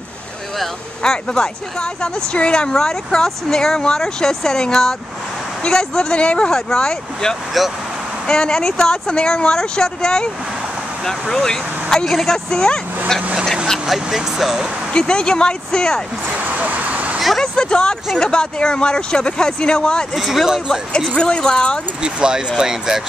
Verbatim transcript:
We will. All right, bye-bye. Two guys on the street. I'm right across from the Air and Water Show setting up. You guys live in the neighborhood, right? Yep. Yep. And any thoughts on the Air and Water Show today? Not really. Are you going to go see it? I think so. You think you might see it? Yeah, what does the dog think sure. about the Air and Water Show? Because you know what? It's he really it. it's He's, really loud. He flies yeah. planes, actually.